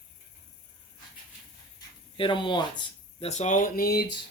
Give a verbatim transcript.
Hit them once. That's all it needs.